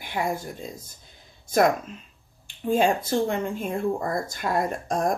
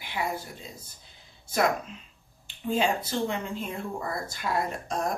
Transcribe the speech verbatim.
hazardous. So we have two women here who are tied up.